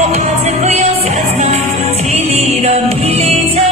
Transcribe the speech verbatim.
(no speech)